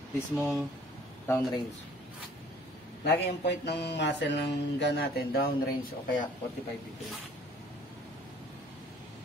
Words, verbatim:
mismong downrange. Lagi yung point ng muzzle ng gun natin, downrange o kaya forty-five degree.